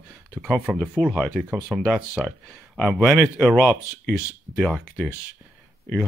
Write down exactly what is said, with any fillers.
to come from the full height. It comes from that side. And when it erupts, it's like this. You